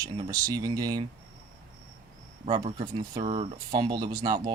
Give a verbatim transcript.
in the receiving game. Robert Griffin the third fumbled. It was not lost.